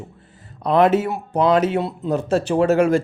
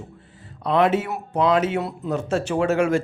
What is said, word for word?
ആടിയും പാടിയും നൃത്തച്ചുവടുകൾ വെച്ച്